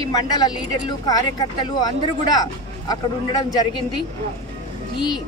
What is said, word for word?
ఈ మండల లీడర్లు కార్యకర్తలు అందరూ కూడా అక్కడ ఉండడం జరిగింది. ఈ